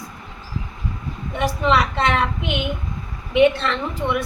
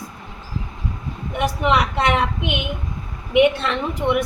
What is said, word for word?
પ્લસનો આકાર આપી બે ખાનું ચોરસ